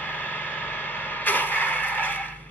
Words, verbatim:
(no speech)